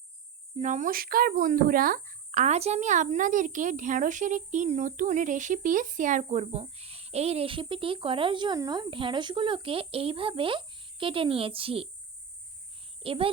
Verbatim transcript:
নমস্কার বন্ধুরা, আজ আমি আপনাদেরকে ঢেঁড়সের একটি নতুন রেসিপি শেয়ার করব। এই রেসিপিটি করার জন্য ঢেঁড়সগুলোকে এইভাবে কেটে নিয়েছি। এবার